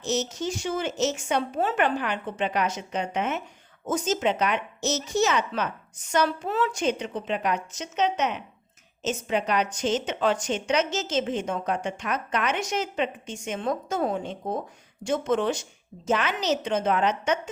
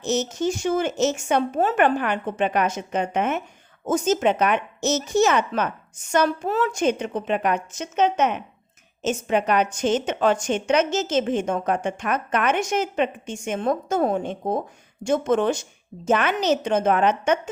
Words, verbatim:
एक ही सूर्य एक संपूर्ण ब्रह्मांड को प्रकाशित करता है, उसी प्रकार एक ही आत्मा संपूर्ण क्षेत्र को प्रकाशित करता है। इस प्रकार क्षेत्र और क्षेत्रज्ञ के भेदों का तथा कार्य सहित प्रकृति से मुक्त होने को जो पुरुष ज्ञान नेत्रों द्वारा तत्व